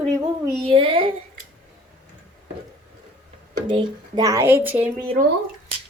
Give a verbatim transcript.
그리고 위에 내, 나의 재미로